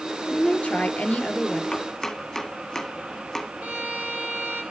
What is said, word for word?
You may try any other way.